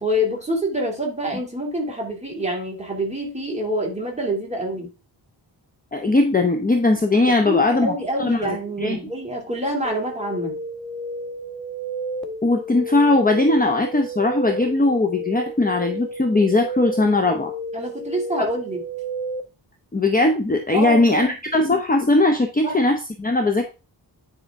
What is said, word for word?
وبخصوص الدراسات بقى، انت ممكن تحببيه يعني تحببيه فيه، هو دي ماده لذيذه قوي. جدا جدا صدقيني، انا ببقى لذيذه قاعده قوي مبسوطه قوي، وانا يعني بذاكراه. هي كلها معلومات عامه. وبتنفعه. وبعدين انا اوقات الصراحه بجيب له فيديوهات من على اليوتيوب بيذاكروا لسنه رابعه. انا كنت لسه هقول لك. بجد اه يعني انا كده صح، اصل انا شكيت في نفسي ان انا بذاكر